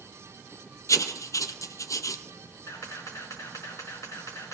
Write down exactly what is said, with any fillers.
(no speech)